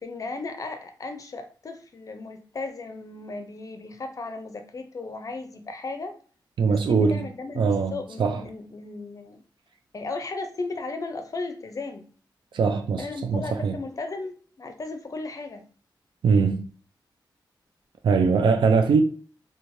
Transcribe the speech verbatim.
في إن أنا أ- أنشأ طفل ملتزم بي- بيخاف على مذاكرته وعايز يبقى حاجة. والصين ومسؤول. بتعمل ده من اه، الصو من صح. من من يعني أول حاجة الصين بتعلمها للأطفال الالتزام. صح، أنا مص- لما صح، أطلع طفل صحيح. ملتزم هلتزم في كل حاجة. امم. ايوه، أ- انا في